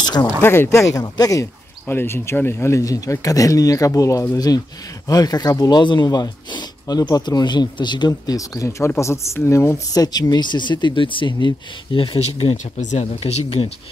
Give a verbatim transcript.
Pega ele, pega aí, canal, pega aí. Olha aí, gente, olha aí, olha aí, gente. Olha que cadelinha cabulosa, gente. Olha, ficar cabulosa não vai. Olha o patrão, gente, tá gigantesco, gente. Olha, passou de lemão de sete meses, sessenta e dois de cernilho. Ele vai ficar gigante, rapaziada, vai ficar gigante.